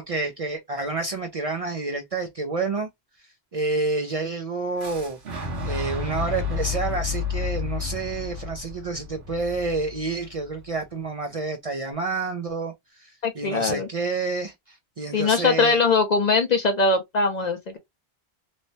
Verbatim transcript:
que, que Aragona se me tiraron las indirectas y que bueno, eh, ya llegó eh, una hora especial, así que no sé, Francisquito, si te puede ir, que yo creo que ya tu mamá te está llamando y no sé Claro. qué. Y Si no, ya trae entonces, los documentos y ya te adoptamos. de ese-